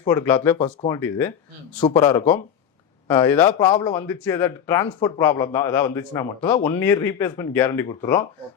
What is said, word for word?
Export கிளாத்லேயே first quality இது சூப்பராக இருக்கும். ஏதாவது ப்ராப்ளம் வந்துச்சு, ஏதாவது டிரான்ஸ்போர்ட் ப்ராப்ளம் தான் ஏதாவது வந்துச்சுன்னா மட்டும் தான் ஒன் இயர் ரீப்ளேஸ்மெண்ட் கேரண்டி கொடுத்துறோம்.